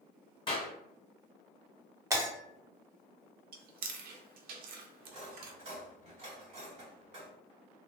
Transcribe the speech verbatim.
(no speech)